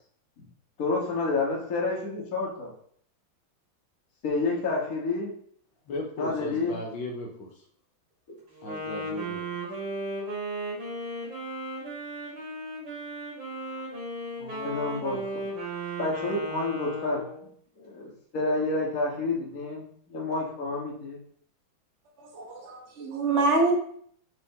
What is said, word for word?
درست اونا در سه رای شد چهار تا سه یک تأخیری بپرس از بقیه بپرس از بقیه بچه های پایین لطفا سه رای یه رای تأخیری دیدین؟ یه مایک با من میدید؟ من